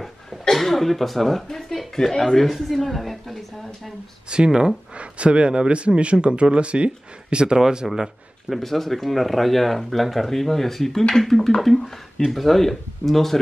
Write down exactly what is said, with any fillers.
¿Qué le pasaba? Es que, que ese, abrías... ese sí no lo había actualizado hace años. Sí, ¿no? O sea, vean, abrías el Mission Control así y se trababa el celular. Le empezaba a salir como una raya blanca arriba y así, pim, pim, pim, pim, pim. Y empezaba y no servía.